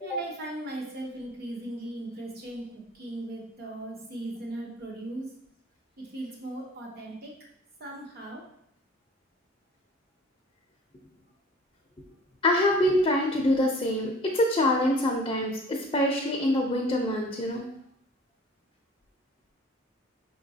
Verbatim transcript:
Well, I find myself increasingly interested in cooking with uh, seasonal produce. It feels more authentic somehow. I have been trying to do the same. It's a challenge sometimes, especially in the winter months, you know.